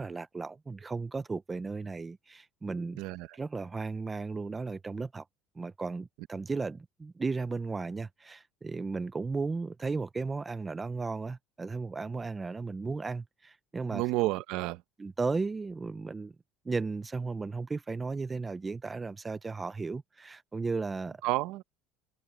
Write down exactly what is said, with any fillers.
là lạc lõng, mình không có thuộc về nơi này, mình À. rất là hoang mang luôn, đó là trong lớp học. Mà còn thậm chí là đi ra bên ngoài nha, thì mình cũng muốn thấy một cái món ăn nào đó ngon á, à, thấy một ăn món ăn nào đó mình muốn ăn, nhưng mà Muốn khi mua, ờ. mình tới m mình nhìn xong rồi mình hông biết phải nói như thế nào, diễn tả làm sao cho họ hiểu, cũng như là Khó.